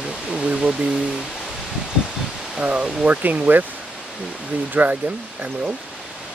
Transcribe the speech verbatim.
we will be uh, working with the Dragon Emerald.